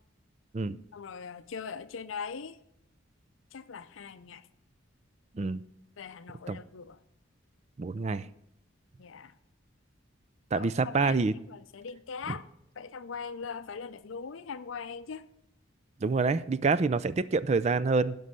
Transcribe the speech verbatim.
Ừ. xong rồi ờ, chơi ở trên đấy chắc là hai ngày, Ừ. về Hà Nội là Tổng vừa. bốn ngày. Dạ. Tại vì Còn Sapa Sapa thì chắc là sẽ đi cáp, phải tham quan lên, phải lên đỉnh núi tham quan chứ. đúng rồi đấy, đi cáp thì nó sẽ tiết kiệm thời gian hơn.